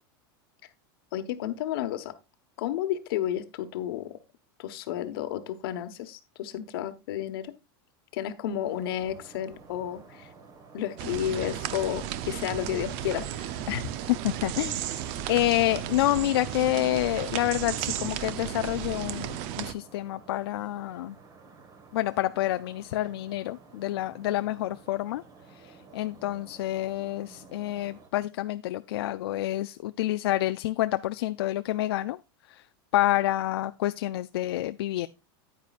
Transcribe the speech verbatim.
Oye, cuéntame una cosa. ¿Cómo distribuyes tú tu, tu sueldo o tus ganancias, tus entradas de dinero? ¿Tienes como un Excel o lo escribes o que sea lo que Dios quiera? Eh, no, mira que la verdad sí, como que desarrollé un, un sistema para, bueno, para poder administrar mi dinero de la, de la mejor forma. Entonces, eh, básicamente lo que hago es utilizar el cincuenta por ciento de lo que me gano para cuestiones de vivienda.